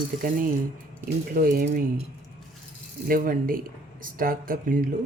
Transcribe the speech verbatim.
అందుకని ఇంట్లో ఏమీ లేవండి స్టాక్గా పిండ్లు.